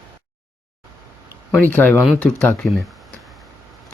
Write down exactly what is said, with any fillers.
on iki hayvanlı Türk takvimi.